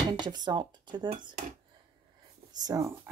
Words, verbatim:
pinch of salt to this. So